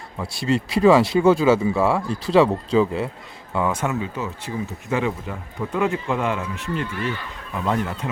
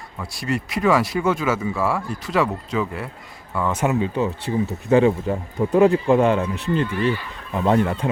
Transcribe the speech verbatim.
어, 집이 필요한 실거주라든가 이 투자 목적에 어, 사람들도 지금부터 기다려보자, 더 떨어질 거다라는 심리들이 어, 많이 나타납니다.